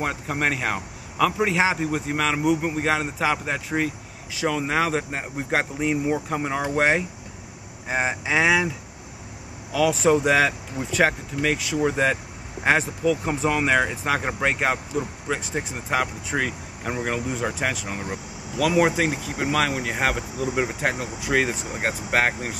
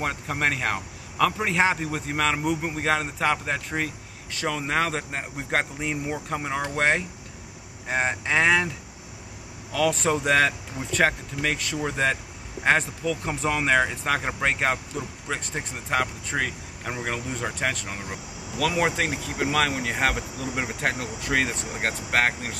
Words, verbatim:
wanted to come anyhow. I'm pretty happy with the amount of movement we got in the top of that tree. Showing now that we've got the lean more coming our way, uh, and also that we've checked it to make sure that as the pull comes on there, it's not going to break out little brick sticks in the top of the tree, and we're going to lose our tension on the rope. One more thing to keep in mind when you have a little bit of a technical tree that's got some back lean or